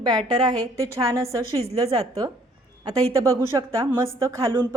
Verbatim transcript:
Batter आहे ते छान असं शिजलं जातं. आता इथं बघू शकता मस्त खालून